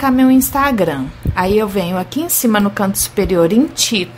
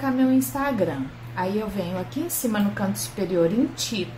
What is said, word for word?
tá meu Instagram. Aí eu venho aqui em cima no canto superior em título.